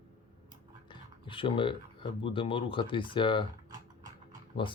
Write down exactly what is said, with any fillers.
Якщо ми будемо рухатися